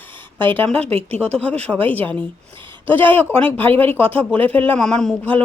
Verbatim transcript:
বা এটা আমরা ব্যক্তিগতভাবে সবাই জানি। তো যাই হোক, অনেক ভারী ভারী কথা বলে ফেললাম, আমার মুখ ভালো